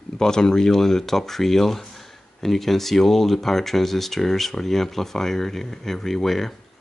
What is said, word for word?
bottom reel and the top reel, and you can see all the power transistors for the amplifier, they're everywhere.